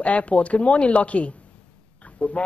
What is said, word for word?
Airport. Good morning, Lucky. Good morning.